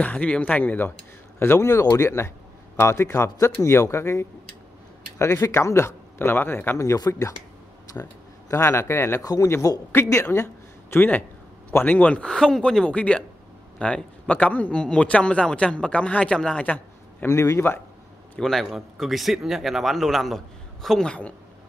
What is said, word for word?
cả thiết bị âm thanh này rồi, giống như cái ổ điện này, à, tích hợp rất nhiều các cái các cái phích cắm được, tức là bác có thể cắm được nhiều phích được. Đấy. Thứ hai là cái này nó không có nhiệm vụ kích điện nhé, chú ý này, quản lý nguồn không có nhiệm vụ kích điện. Đấy, bác cắm một trăm ra một trăm, bác cắm hai trăm ra hai trăm, em lưu ý như vậy. Thì con này cực kỳ xịn nhé, em đã bán lâu năm rồi, không hỏng.